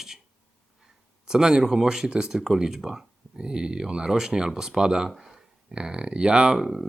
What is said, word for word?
Cena nieruchomości to jest tylko liczba i ona rośnie albo spada. Ja